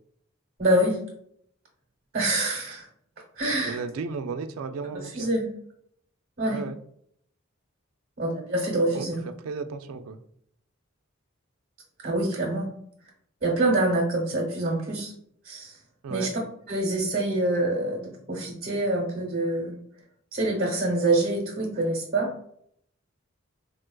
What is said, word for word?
Bah oui. Il y en a deux, ils m'ont demandé: «Tu aimerais bien Tu as voir mon film?» refusé? Ouais, Ouais. ouais. Ouais, tu as bien fait de Donc faut refuser. faire très attention, quoi. Ah oui, clairement. Il y a plein d'arnaques comme ça, de plus en plus. Mais je Ouais. pense qu'ils essayent, heu, de profiter un peu de tu sais, les personnes âgées et tout, ils connaissent pas.